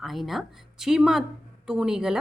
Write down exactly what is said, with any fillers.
అయినా చీమ తూనిగల